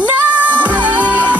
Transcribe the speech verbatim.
No!